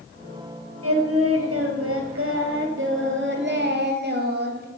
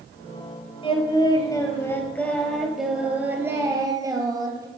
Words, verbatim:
Dulu waktu dulu